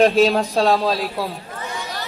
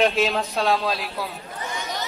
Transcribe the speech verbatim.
अस्सलामु अलैकुम।